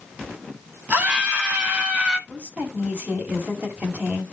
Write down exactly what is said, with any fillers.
Most magnesium is it that contains